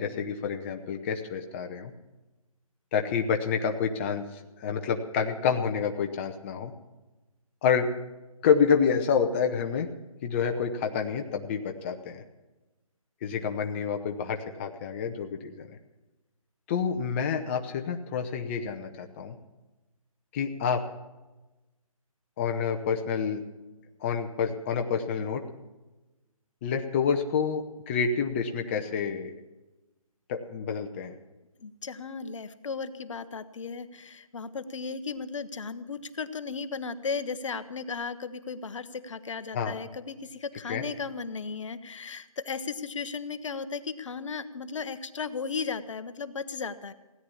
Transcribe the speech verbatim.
जैसे कि for example guest waste आ रहे हों, ताकि बचने का कोई चांस अ, मतलब ताकि कम होने का कोई चांस ना हो। और कभी-कभी ऐसा होता है घर में कि जो है कोई खाता नहीं है तब भी बच जाते हैं। किसी का मन नहीं हुआ, कोई बाहर से खा के आ गया, जो भी रीज़न है। तो मैं आपसे ना थोड़ा-सा ये जानना चाहता हूँ कि आप on a personal on purse on a personal note leftovers को क्रिएटिव डिश में कैसे ट बदलते हैं? जहाँ लेफ्ट ओवर की बात आती है, वहाँ पर तो ये है कि मतलब जानबूझकर तो नहीं बनाते। जैसे आपने कहा कभी कोई बाहर से खा के आ जाता हाँ, है, कभी किसी का ठीक है। खाने का मन नहीं है, तो ऐसी सिचुएशन में क्या होता है कि खाना मतलब एक्स्ट्रा हो ही जाता है, मतलब बच जाता है।